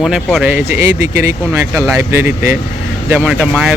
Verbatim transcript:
মনে পড়ে এই যে এই দিকেরই কোনো একটা লাইব্রেরিতে, যেমন এটা মায়ের